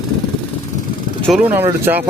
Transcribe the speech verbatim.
চলুন আমরা একটু চা